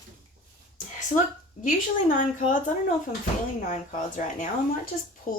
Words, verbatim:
So look, usually nine cards. I don't know if I'm feeling nine cards right now. I might just pull